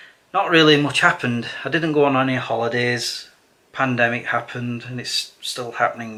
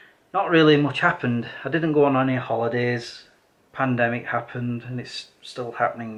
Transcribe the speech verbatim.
not really much happened. I didn't go on any holidays. Pandemic happened and it's still happening